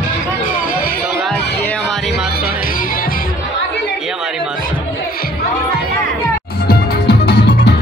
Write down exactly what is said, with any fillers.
तो गाइस ये हमारी माता है, ये हमारी माता है।